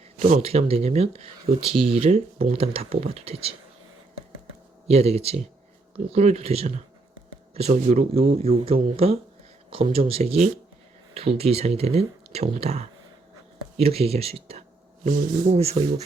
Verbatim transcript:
또는 어떻게 하면 되냐면 요 D를 몽땅 다 뽑아도 되지. 이해가 되겠지? 그래도 되잖아. 그래서 요, 요, 요 경우가 검정색이 두 개 이상이 되는 경우다. 이렇게 얘기할 수 있다. 그러면 이거 해서 이거